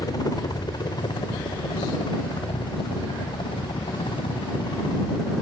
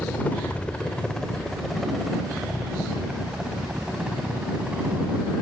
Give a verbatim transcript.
(no speech)